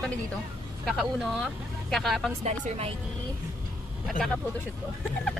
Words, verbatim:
Kami dito, kakauno, kakapangisda ni Sir Mikey, at kaka-photoshoot ko.